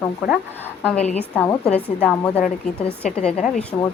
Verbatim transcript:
కూడా వెలిగిస్తాము. తులసి దామోదరుడికి తులసి చెట్టు దగ్గర విష్ణుమూర్తి